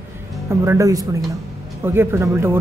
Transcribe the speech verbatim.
நம்ம ரெண்டாவது யூஸ் பண்ணிக்கலாம். ஓகே, இப்போ நம்மள்ட்ட ஒரு